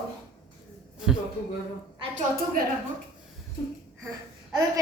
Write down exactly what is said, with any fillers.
ચોથું ગરમ આ ચોથું ગરમ હવે